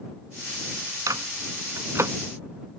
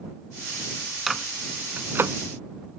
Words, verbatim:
(no speech)